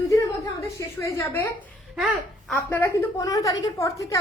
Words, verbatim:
দুদিনের মধ্যে আমাদের শেষ হয়ে যাবে। হ্যাঁ, আপনারা কিন্তু পনেরো তারিখের পর থেকে